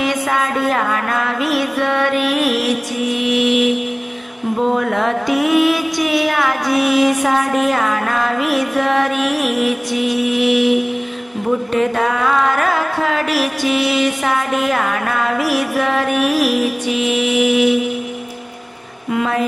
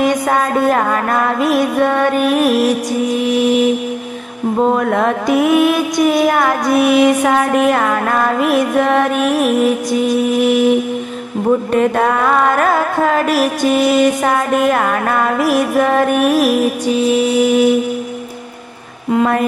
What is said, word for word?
साड्या विजरीची बोलतीची आजी साड्या विजरीची बुटदार खडीची साड्या विजरीची।